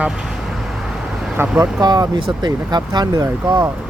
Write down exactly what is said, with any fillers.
ครับขับรถก็มีสตินะครับถ้าเหนื่อยก็